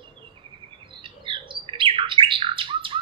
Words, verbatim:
(no speech)